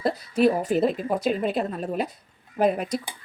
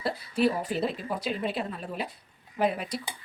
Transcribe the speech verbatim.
തീ ഓഫ് ചെയ്ത് വയ്ക്കും. കുറച്ച് കഴിയുമ്പോഴേക്കും അത് നല്ലതുപോലെ വറ്റി